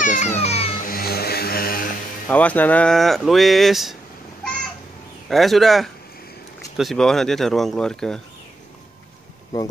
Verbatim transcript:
Awas Nana, Luis. Eh sudah. Terus di bawah nanti ada ruang keluarga.